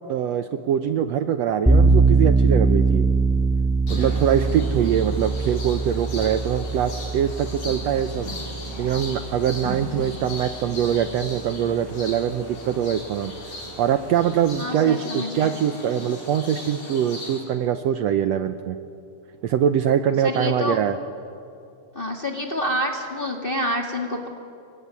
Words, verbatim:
इसको कोचिंग जो घर पे करा रही है मैम, इसको किसी अच्छी जगह भेजिए, मतलब थोड़ा स्ट्रिक्ट हुई है, मतलब खेल कूद पे रोक लगाए। तो हम क्लास एट तक तो चलता है सब, लेकिन हम अगर नाइन्थ में इसका मैथ कमज़ोर हो गया, टेंथ में कमज़ोर हो गया, तो एलेवेंथ में दिक्कत होगा इसका मैम। और अब क्या मतलब क्या क्या चूज़ मतलब कौन सा स्ट्रीम चूज़ करने का सोच रही है एलेवेंथ में? ये सब तो डिसाइड करने का टाइम आ गया है। हाँ सर, ये तो आर्ट्स बोलते हैं, आर्ट्स इनको